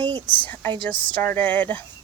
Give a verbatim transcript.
I just started